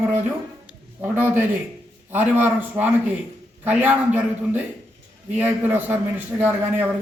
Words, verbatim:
రోజు ఒకటవ తేదీ ఆదివారం స్వామికి కళ్యాణం జరుగుతుంది. విఐపీలు వస్తారు, మినిస్టర్ గారు కానీ ఎవరు